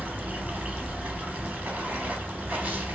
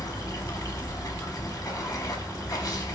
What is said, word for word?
(no speech)